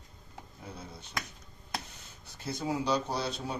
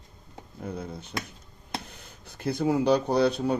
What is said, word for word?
Evet arkadaşlar. Kesim bunun daha kolay açılma